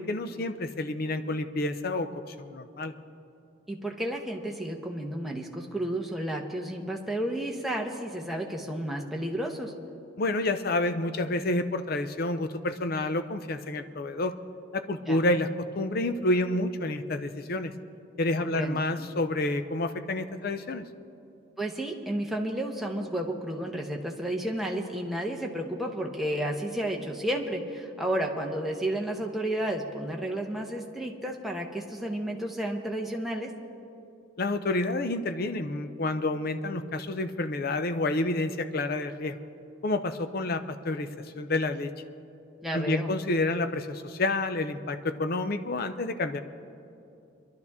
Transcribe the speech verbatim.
Que no siempre se eliminan con limpieza o cocción normal. ¿Y por qué la gente sigue comiendo mariscos crudos o lácteos sin pasteurizar si se sabe que son más peligrosos? Bueno, ya sabes, muchas veces es por tradición, gusto personal o confianza en el proveedor. La Ya, cultura y las costumbres influyen mucho en estas decisiones. ¿Quieres hablar comprendo. más sobre cómo afectan estas tradiciones? Pues sí, en mi familia usamos huevo crudo en recetas tradicionales y nadie se preocupa porque así se ha hecho siempre. Ahora, cuando deciden las autoridades poner reglas más estrictas para que estos alimentos sean tradicionales, Las autoridades intervienen cuando aumentan los casos de enfermedades o hay evidencia clara de riesgo, como pasó con la pasteurización de la leche. ya También veo. consideran la presión social, el impacto económico antes de cambiar.